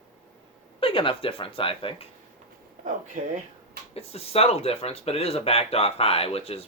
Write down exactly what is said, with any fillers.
Big enough difference, I think. Okay. It's a subtle difference, but it is a backed off high, which is